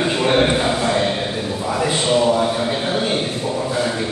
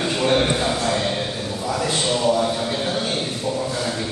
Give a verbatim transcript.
ci vuole avere tempo fa, adesso è cambiato niente, si può portare anche